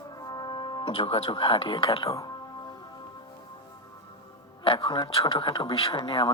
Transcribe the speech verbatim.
যোগাযোগ হারিয়ে গেল। এখন আর ছোটখাটো বিষয় নিয়ে